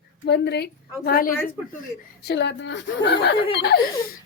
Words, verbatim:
ಬಂದ್ರಿ ಶುರು